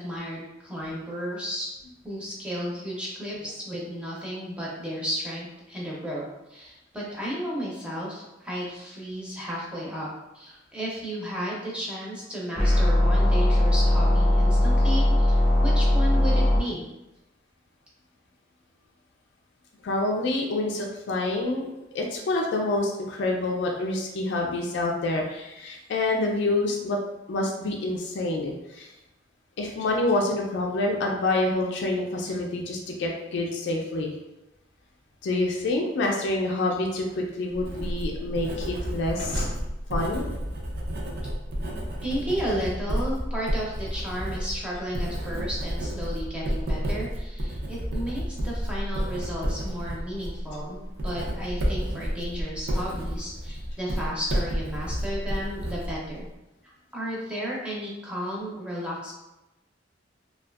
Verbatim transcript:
admired climbers who scale huge cliffs with nothing but their strength and a rope. But I know myself, I'd freeze halfway up. If you had the chance to master one dangerous hobby instantly, which one would it be? Probably wingsuit flying. It's one of the most incredible but risky hobbies out there, and the views mu- must be insane. If money wasn't a problem, I'd buy a whole training facility just to get good safely. Do you think mastering a hobby too quickly would be make it less fun? Maybe a little. Part of the charm is struggling at first and slowly getting better. It makes the final results more meaningful, but I think for dangerous hobbies, the faster you master them, the better. Are there any calm, relaxed